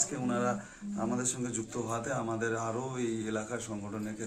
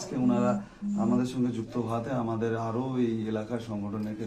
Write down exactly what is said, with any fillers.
ওনারা আমাদের সঙ্গে যুক্ত হওয়াতে আমাদের আরও এই এলাকার সংগঠনকে